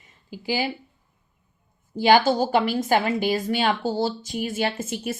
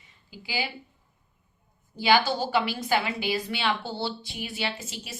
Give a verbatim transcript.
ठीक है, या तो वो कमिंग सेवन डेज में आपको वो चीज़ या किसी की